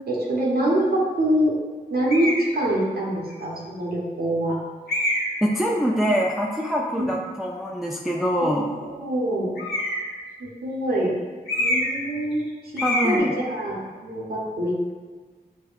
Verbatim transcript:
え、それ何泊、何日間行ったんですか、その旅行は。え、全部ではちはくだと思うんですけど、おー、すごい。うーん、しっかりじ多分、ゃあ、長くい、